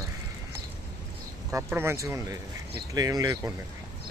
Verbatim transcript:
ఒకప్పుడు మంచిగా ఉండే, ఇట్లా ఏం లేకుండే.